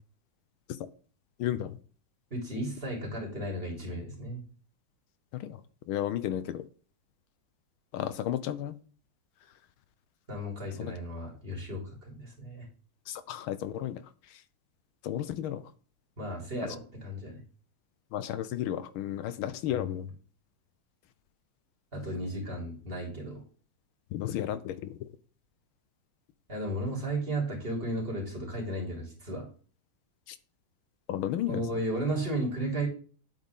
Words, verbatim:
さ、いるんだ。うち一切書かれてないのがいち名ですね。誰がいや、見てないけど。あ、坂本ちゃんかな。何も書いてないのは吉岡くんですね。さ、あいつおもろいな。おもろすぎだろ。まあ、せやろって感じだね。まあ、シャフすぎるわ。うん、あいつ出していいやろ、もう。あとにじかんないけど。どうせやらって。いや、でも俺も最近あった記憶に残るエピソード書いてないけど、実は。あ、なんでもいいんじゃないですか。おい、俺の趣味にくれかい、